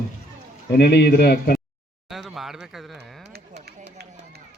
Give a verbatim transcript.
finally ಇದರ ಮಾಡಬೇಕಾದ್ರೆ